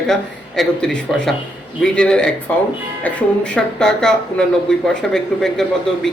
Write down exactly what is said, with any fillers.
টাকা একত্রিশ পয়সা। ব্রিটেনের এক পাউন্ড একশো উনষাট টাকা উনানব্বই পয়সা ব্যাংক টু ব্যাংকের মাধ্যমে